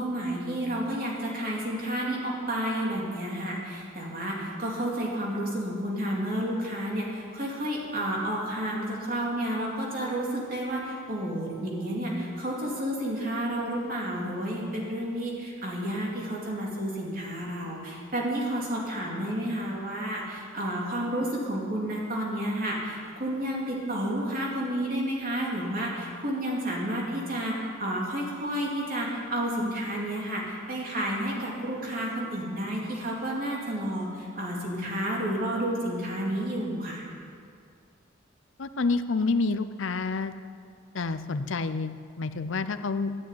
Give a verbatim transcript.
เป้าหมายที่เราก็อยากจะขายสินค้านี้ออกไปแบบนี้ค่ะแต่ว่าก็เข้าใจความรู้สึกของคุณค่ะเมื่อลูกค้าเนี่ยค่อยๆออกห่างจากเราเนี่ยเราก็จะรู้สึกได้ว่าโอ้อย่างเงี้ยเนี่ยเขาจะซื้อสินค้าเราหรือเปล่าหรือว่าเป็นเรื่องที่ยากที่เขาจะมาซื้อสินค้าเราแบบนี้ขอสอบถามได้ไหมคะว่าความรู้สึกของคุณณตอนนี้ค่ะคุณยังติดต่อลูกค้าคนนี้ได้ไหมคะหรือว่าคุณยังสามารถที่จะค่อยๆที่จะเอาสินค้านี้ค่ะไปขายให้กับลูกค้าคนอื่นได้ที่เขาก็น่าจะรอสินค้าหรือรอดูสินค้านี้อยู่ค่ะก็ตอนนี้คงไม่มีลูกค้าจะสนใจหมายถึงว่าถ้าเขา